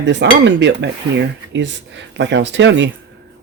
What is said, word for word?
This almond bit back here is, like I was telling you,